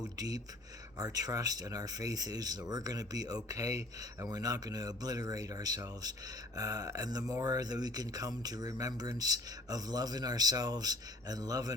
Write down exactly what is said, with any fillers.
deep our trust and our faith is that we're going to be okay and we're not going to obliterate ourselves. Uh, and the more that we can come to remembrance of love in ourselves and love in